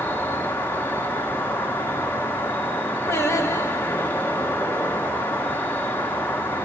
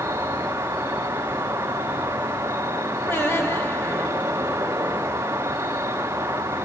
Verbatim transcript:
(no speech)